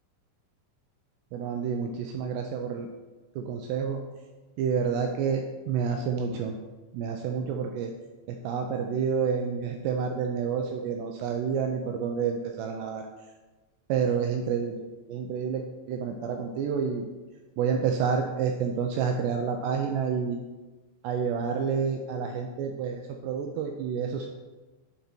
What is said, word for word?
Pero Andy, muchísimas gracias por el- tu consejo y de verdad que me hace mucho, me hace mucho porque estaba perdido en este mar del negocio que no sabía ni por dónde empezar a nadar. Pero es increíble, es increíble que conectara contigo y voy a empezar este, entonces a crear la página y a llevarle a la gente pues esos productos y esos